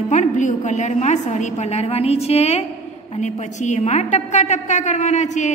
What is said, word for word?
પણ બ્લુ કલરમાં સળી પલાળવાની છે અને પછી એમાં ટપકા ટપકા કરવાના છે।